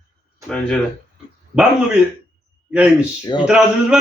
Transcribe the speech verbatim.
Bence de. Var mı bir yaymış? Yok. İtirazınız var?